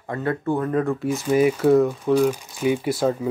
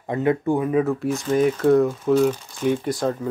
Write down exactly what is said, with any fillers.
under two hundred rupees में एक full sleeve की शर्ट मिल